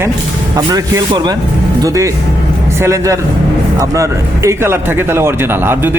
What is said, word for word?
আপনারা খেয়াল করবেন, যদি চ্যালেঞ্জার আপনার এই কালার থাকে তাহলে অরিজিনাল, আর যদি